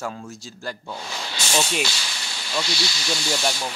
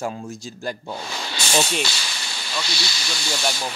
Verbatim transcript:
some legit black balls. Okay, okay, this is gonna be a black ball.